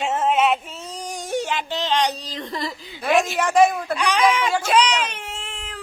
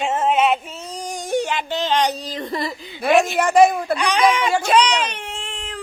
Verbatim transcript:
યાદ આવ્યું યાદ આવ્યું તો